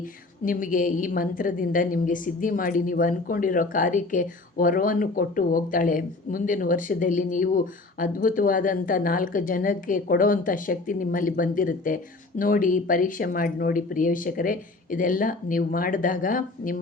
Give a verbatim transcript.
ನಿಮಗೆ ಈ ಮಂತ್ರದಿಂದ ನಿಮಗೆ ಸಿದ್ಧಿ ಮಾಡಿ ನೀವು ಅಂದ್ಕೊಂಡಿರೋ ಕಾರ್ಯಕ್ಕೆ ವರವನ್ನು ಕೊಟ್ಟು ಹೋಗ್ತಾಳೆ. ಮುಂದಿನ ವರ್ಷದಲ್ಲಿ ನೀವು ಅದ್ಭುತವಾದಂಥ ನಾಲ್ಕು ಜನಕ್ಕೆ ಕೊಡೋವಂಥ ಶಕ್ತಿ ನಿಮ್ಮಲ್ಲಿ ಬಂದಿರುತ್ತೆ. ನೋಡಿ, ಪರೀಕ್ಷೆ ಮಾಡಿ ನೋಡಿ ಪ್ರಿಯ ವೀಕ್ಷಕರೇ. ಇದೆಲ್ಲ ನೀವು ಮಾಡಿದಾಗ ನಿಮ್ಮ